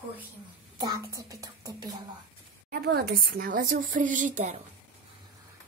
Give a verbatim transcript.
kuchyni. Tak, co by to bylo? Já bylo, da se nalazi u frižideru.